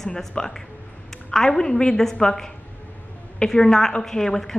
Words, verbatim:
in this book. I wouldn't read this book if you're not okay with